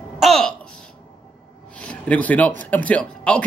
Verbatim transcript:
of. And they gonna say, no, I'm telling you, okay.